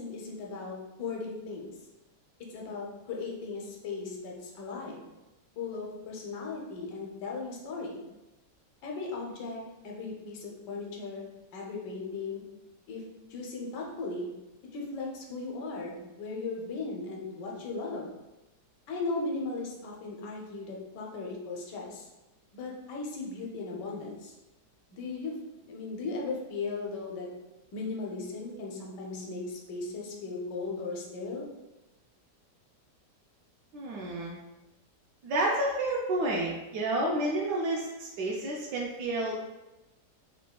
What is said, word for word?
isn't about hoarding things. It's about creating a space that's alive, full of personality and telling a story. Every object, every piece of furniture, every painting, if choosing thoughtfully, it reflects who you are, where you've been, and what you love. I know minimalists often argue that clutter equals stress, but I see beauty and abundance. Do you, I mean, do you ever feel though that minimalism can sometimes make spaces feel cold or sterile? Hmm. That's a fair point. You know, minimalist spaces can feel